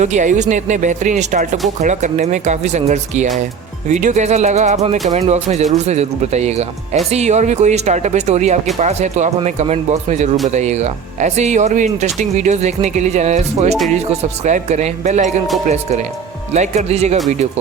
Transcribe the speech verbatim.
क्योंकि आयुष ने इतने बेहतरीन स्टार्टअप को खड़ा करने में काफ़ी संघर्ष किया है। वीडियो कैसा लगा आप हमें कमेंट बॉक्स में ज़रूर से ज़रूर बताइएगा। ऐसी ही और भी कोई स्टार्टअप स्टोरी आपके पास है तो आप हमें कमेंट बॉक्स में ज़रूर बताइएगा। ऐसे ही और भी इंटरेस्टिंग वीडियोस देखने के लिए चैनल एस फोर स्टडीज़ को सब्सक्राइब करें, बेल आइकन को प्रेस करें, लाइक कर दीजिएगा वीडियो को।